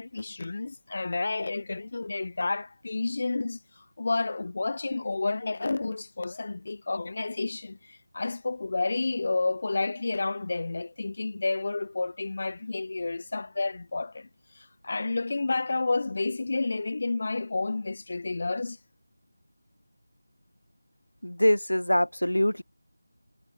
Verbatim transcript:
Patience, I read and concluded that pigeons were watching over neighborhoods for some big organization. I spoke very uh, politely around them, like thinking they were reporting my behavior somewhere important. And looking back, I was basically living in my own mystery thrillers. This is absolutely